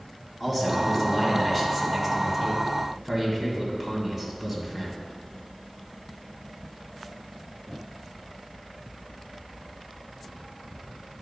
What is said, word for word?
Also, who's delighted that I should sit next to him at table, for he appeared to look upon me as his bosom friend.